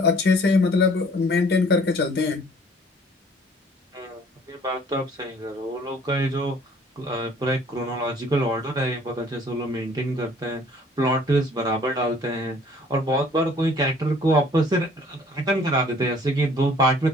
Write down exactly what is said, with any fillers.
अच्छे से मतलब मेंटेन करके चलते हैं। हम्म, ये बात तो आप सही कर रहे हो। वो लोग का ये जो अ, पूरा एक क्रोनोलॉजिकल ऑर्डर है, ये बहुत अच्छे से वो लोग मेंटेन करते हैं। प्लॉट ट्विस्ट बराबर डालते हैं। और बहुत बार कोई कैरेक्टर को वापस से रिटर्न करा देते हैं, जैसे कि दो पार्ट में